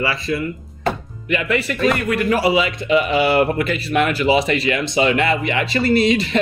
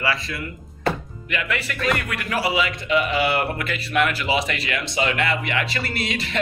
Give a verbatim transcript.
Election. Yeah, basically we did not elect a, a publications manager last A G M, so now we actually need